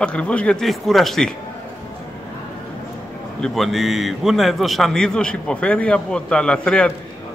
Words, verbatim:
Ακριβώς γιατί έχει κουραστεί. Λοιπόν, η γούνα εδώ σαν είδος υποφέρει από τα λαθρέα